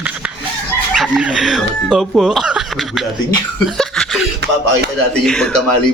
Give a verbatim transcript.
Opo. Papakita natin yung pagkamali